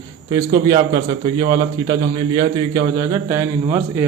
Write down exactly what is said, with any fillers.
तो इसको भी आप कर सकते हो। ये वाला थीटा जो हमने लिया है तो ये क्या हो जाएगा, टेन इनवर्स ए